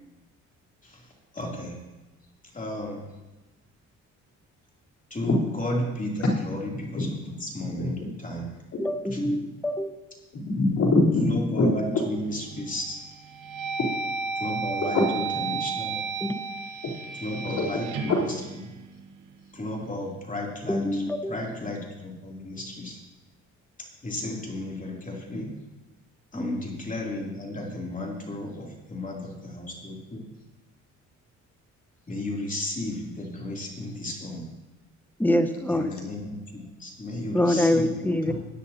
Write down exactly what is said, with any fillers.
Okay. Uh, to God be the glory because of this moment of time. Global Light Ministries, Global Light International, Global Light Ministry, Global Bright Light, Bright Light Global Ministries. Listen to me very carefully. I'm declaring under the mantle of the mother of the house, may you receive the grace in this room. Yes, Lord. In the name of Jesus. May you Lord, I receive it.